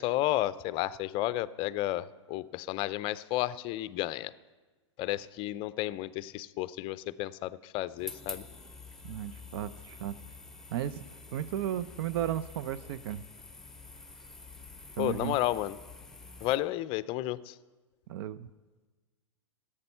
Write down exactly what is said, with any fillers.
só, sei lá, você joga, pega o personagem mais forte e ganha. Parece que não tem muito esse esforço de você pensar no que fazer, sabe? Ah, de fato, de fato. Mas foi muito, foi muito da hora a nossa conversa aí, cara. Pô, Tamo na junto. moral, mano. Valeu aí, velho. Tamo junto. Valeu.